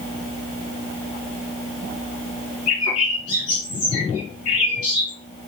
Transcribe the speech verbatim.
(no speech)